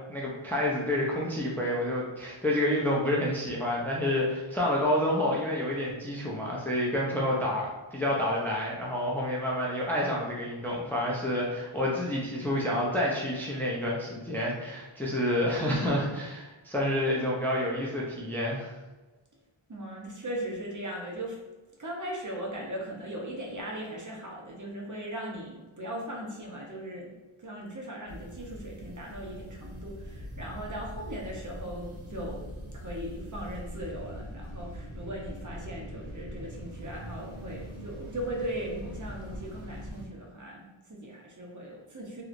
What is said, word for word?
那个拍子对着空气挥，我就对这个运动不是很喜欢。但是上了高中后，因为有一点基础嘛，所以跟朋友打比较打得来，然后后面慢慢的又爱上了这个运动，反而是我自己提出想要再去训练一段时间，就是呵呵算是一种比较有意思的体验。嗯，确实是这样的。就刚开始我感觉可能有一点压力还是好的，就是会让你不要放弃嘛，就是让至少让你的技术水平达到一定程度，然后到后面的时候就可以放任自流了。然后如果你发现就是这个兴趣爱好会就就会对某项东西更感兴趣的话，自己还是会有自驱